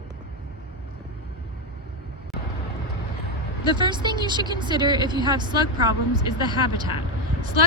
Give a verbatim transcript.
The first thing you should consider if you have slug problems is the habitat. Slug